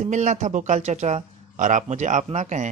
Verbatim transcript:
मिलना था वो कल्चर, और आप मुझे आप ना कहें।